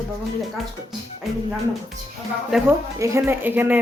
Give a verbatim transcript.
বাবা মিলে কাজ করছি, আই মিন রান্না করছি। দেখো এখানে এখানে